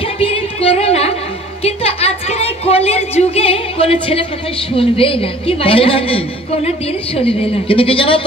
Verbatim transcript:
পীড়িত করো না, কিন্তু আজকের এই কলের যুগে কোনো ছেলে কথা শুনবেই না, কি মাইনা কোনোদিন শুনবে না। কিন্তু কি জানো